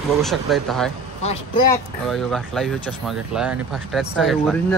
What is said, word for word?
बघू शकता इथं आहे फास्ट ट्रॅक. घातलाय ह्यो चष्मा घेतलाय आणि फास्ट ट्रॅक